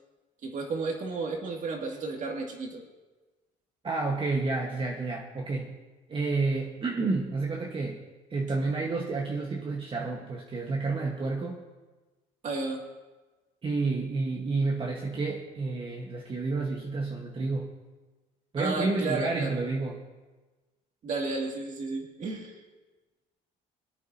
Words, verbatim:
Tipo, es como, es como, es como si fueran pedacitos de carne chiquitos. Ah, ok, ya, ya, ya, ok. Eh, haz de cuenta que eh, también hay dos, aquí dos tipos de chicharrón, pues que es la carne de puerco Ahí va. y, y, y me parece que eh, las que yo digo las viejitas son de trigo. Voy a, voy a Ah, claro, investigar y te lo claro. digo. Dale, dale, sí, sí, sí, sí.